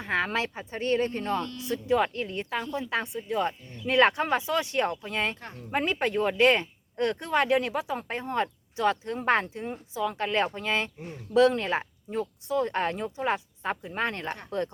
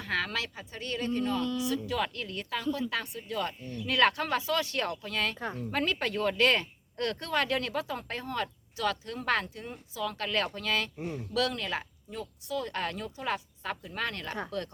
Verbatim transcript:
หาไม่พัชรีเลยพี่น้องสุดยอดอีหลีต่างคนต่างสุดยอดนี่แหละคำว่าโซเชียลเพราะไงมันมีประโยชน์เด้เออคือว่าเดี๋ยวนี้บ่ต้องไปฮอดจอดถึงบ้านถึงซองกันแล้วเพราะไงเบิ่งนี่แหละยกโซ่อ่ายกโทรศัพท์ขึ้นมานี่แหละเปิด